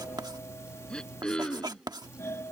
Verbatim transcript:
(no speech)